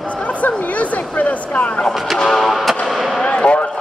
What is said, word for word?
Let's have some music for this guy.